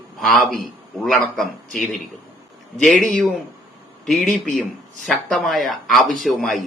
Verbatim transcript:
ഭാവി ഉള്ളടക്കം ചെയ്തിരിക്കുന്നു. ജെ ഡി യുവും ടി ഡി പിയും ശക്തമായ ആവശ്യവുമായി